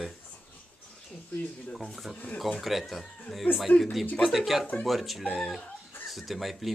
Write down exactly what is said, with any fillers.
Concretă. Concretă. Ne mai gândim. Poate chiar cu bărcile să te mai plimbi.